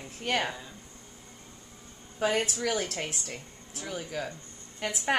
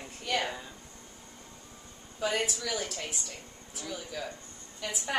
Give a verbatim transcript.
Yeah. yeah. But it's really tasty. It's mm. really good. And it's fat.